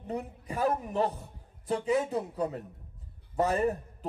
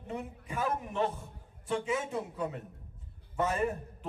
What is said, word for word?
nun kaum noch zur Geltung kommen, weil